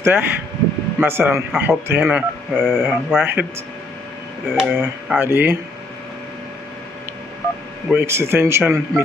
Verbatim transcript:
مفتاح مثلا هحط هنا آه واحد آه عليه واكستنشن